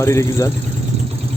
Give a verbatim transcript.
Haliyle güzel.